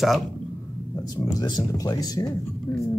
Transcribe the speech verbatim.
Up. Let's move this into place here.